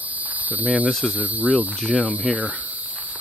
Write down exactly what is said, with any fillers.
But man, this is a real gem here.